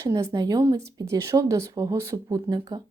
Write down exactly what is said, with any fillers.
Незнайомець підійшов до свого супутника.